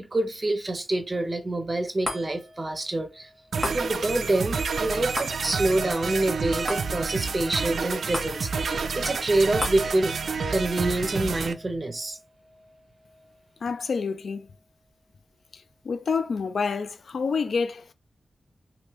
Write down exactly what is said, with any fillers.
it could feel frustrated, like mobiles make life faster. So without them, life would slow down in a way that process patience and presence. It's a trade-off between convenience and mindfulness. Absolutely. Without mobiles, how we get